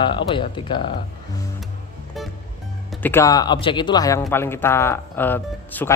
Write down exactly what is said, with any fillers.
apa ya tiga tiga objek itulah yang paling kita uh, suka